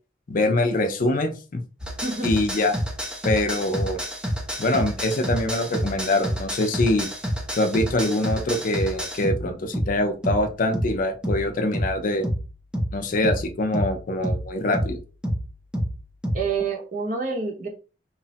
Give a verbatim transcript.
verme el resumen y ya. Pero bueno, ese también me lo recomendaron. No sé si tú has visto algún otro que, que de pronto sí te haya gustado bastante y lo has podido terminar de, no sé, así como, como muy rápido. Eh, uno del, de